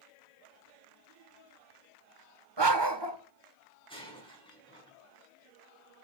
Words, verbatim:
(no speech)